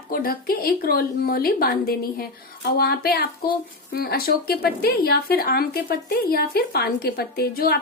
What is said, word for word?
को ढक के एक मोली बांध देनी है और वहां पे आपको अशोक के पत्ते या फिर आम के पत्ते या फिर पान के पत्ते जो आप